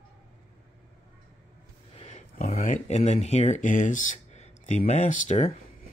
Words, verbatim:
All right, and then here is the master.